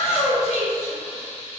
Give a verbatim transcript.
Oh, Jesus!